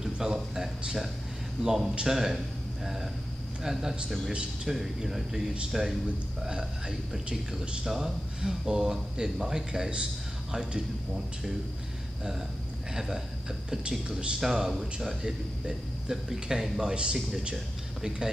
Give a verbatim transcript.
develop that uh, long term, uh, and that's the risk too. You know, do you stay with uh, a particular style, or in my case, I didn't want to uh, have a, a particular style which I, it, it, that became my signature, became